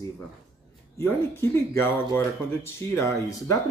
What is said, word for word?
E olha que legal agora quando eu tirar isso. Dá pra